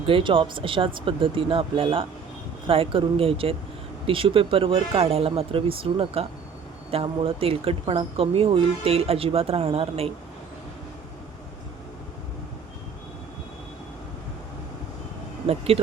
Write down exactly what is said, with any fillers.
सगळे चॉप्स अशाच पद्धतीनं आपल्याला फ्राय करून घ्यायचे आहेत. टिश्यू पेपरवर काढायला मात्र विसरू नका, त्यामुळं तेलकटपणा कमी होईल, तेल अजिबात राहणार नाही. नक्की